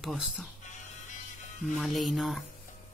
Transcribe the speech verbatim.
posto, ma lei no.